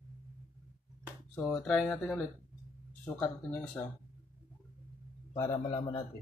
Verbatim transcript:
So, try natin ulit. Susukat natin yung isa para malaman natin.